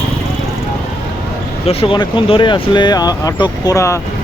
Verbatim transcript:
দর্শক, অনেকক্ষণ ধরে আসলে আটক করা